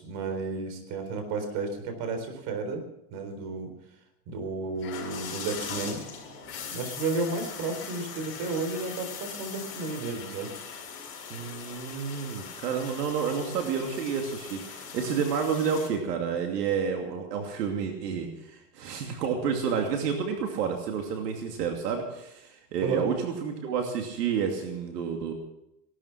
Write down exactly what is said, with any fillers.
Mas tem a cena pós-crédito que aparece o Fera, né, do, do, dos X-Men. Acho que pra mim é o mais próximo que a gente teve até hoje é a adaptação do X-Men mesmo, sabe? Hum, caramba, não, não, eu não sabia, eu não cheguei a assistir. Esse The Marvels, ele é o quê, cara? Ele é um, é um filme e... qual personagem? Porque assim, eu tô meio por fora, sendo, sendo bem sincero, sabe? É, uhum. O último filme que eu assisti, assim, do... do